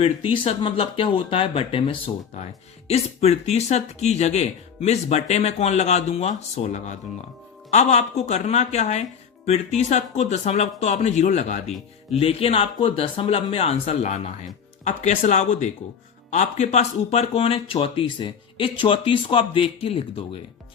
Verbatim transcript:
प्रतिशत मतलब क्या होता है, बटे में सौ होता है। इस प्रतिशत की जगह मैं इस बटे में कौन लगा दूंगा, सौ लगा दूंगा। अब आपको करना क्या है, प्रतिशत को दशमलव तो आपने जीरो लगा दी, लेकिन आपको दशमलव में आंसर लाना है। अब कैसे लाओगे, देखो आपके पास ऊपर कौन है, चौंतीस है। इस चौंतीस को आप देख के लिख दोगे।